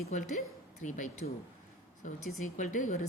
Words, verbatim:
equal to three by two. So which is equal to your